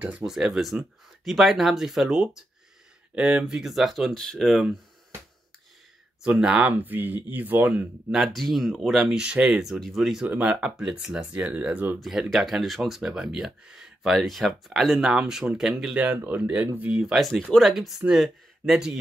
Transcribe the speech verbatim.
Das muss er wissen. Die beiden haben sich verlobt. Ähm, wie gesagt, und ähm, so Namen wie Yvonne, Nadine oder Michelle, so, die würde ich so immer abblitzen lassen. Die, also die hätten gar keine Chance mehr bei mir. Weil ich habe alle Namen schon kennengelernt und irgendwie, weiß nicht. Oder gibt es eine nette